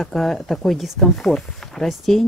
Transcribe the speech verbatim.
такой дискомфорт растений.